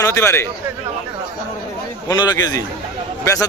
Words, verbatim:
হতে পারে পনেরো কেজি বেচা